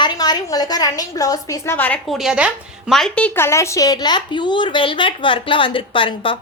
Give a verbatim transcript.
Sorry மாதிரி உங்களுக்கு running blouse பீஸில் வரக்கூடியது மல்டி கலர் ஷேடில் பியூர் வெல்வெட் ஒர்க்கில் வந்துருக்கு பாருங்கப்பா.